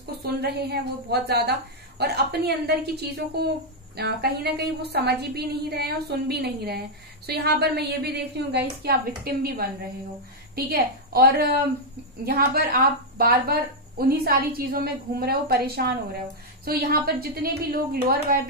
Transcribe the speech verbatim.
को सुन रहे हैं वो बहुत ज्यादा, और अपने अंदर की चीजों को कहीं ना कहीं वो समझ भी नहीं रहे हैं और सुन भी नहीं रहे हैं। सो यहाँ पर मैं ये भी देख रही हूँ गाइस कि आप विक्टिम भी बन रहे हो, ठीक है। और यहाँ पर आप बार बार उन्हीं सारी चीजों में घूम रहे हो, परेशान हो रहे हो। सो यहाँ पर जितने भी लोग लोअर